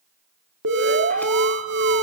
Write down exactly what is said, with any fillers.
(no speech)